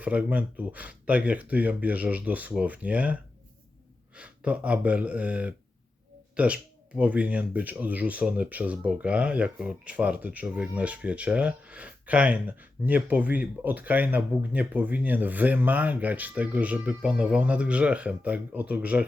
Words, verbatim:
fragmentu, tak jak ty ją bierzesz dosłownie, to Abel y, też powinien być odrzucony przez Boga jako czwarty człowiek na świecie. Kain nie powi- od Kaina Bóg nie powinien wymagać tego, żeby panował nad grzechem. Tak? Oto grzech